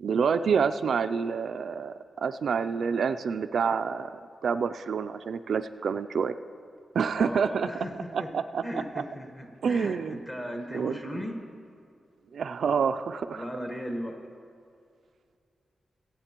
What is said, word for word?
دلوقتي هسمع ال اسمع ال- الانسم بتاع بتاع برشلونة عشان الكلاسيكو كمان شوية. انت انت برشلوني؟ اه لا انا ريالي بقى.